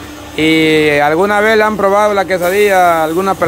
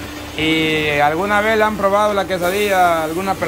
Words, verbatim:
¿Y alguna vez le han probado la quesadilla a alguna persona?